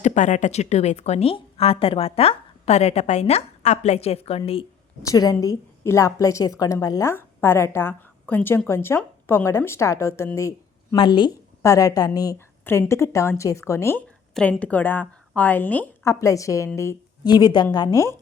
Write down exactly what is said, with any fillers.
పరాటా చుట్టూ వేసుకొని ఆ తర్వాత పరాటా పైన అప్లై చేసుకోండి. చూడండి, ఇలా అప్లై చేసుకోవడం వల్ల పరాటా కొంచెం కొంచెం పొంగడం స్టార్ట్ అవుతుంది. మళ్ళీ పరాటాని ఫ్రంట్కి టర్న్ చేసుకొని ఫ్రంట్ కూడా ఆయిల్ని అప్లై చేయండి. ఈ విధంగానే